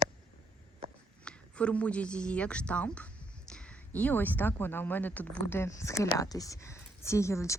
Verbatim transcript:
формують її як штамп. І ось так вона у мене тут буде схилятись. Ці гілочки